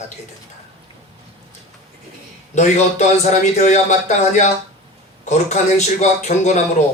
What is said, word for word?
돼야 된다. 너희가 어떠한 사람이 되어야 마땅하냐? 거룩한 행실과 경건함으로